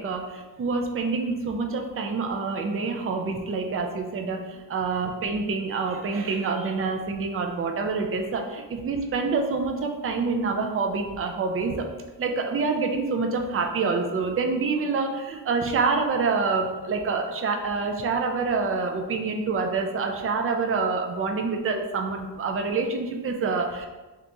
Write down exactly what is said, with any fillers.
uh, who are spending so much of time uh, in their hobbies, like as you said, uh, uh, painting, uh, painting, or then uh, singing, or whatever it is. Uh, if we spend uh, so much of time in our hobby uh, hobbies, uh, like uh, we are getting so much of happy also. Then we will uh, uh, share our uh, like uh, share, uh, share our uh, opinion to others, or share our uh, bonding with uh, someone. Our relationship is. Uh,